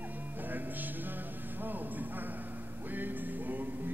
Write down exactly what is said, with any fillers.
And should I fall behind, wait for me.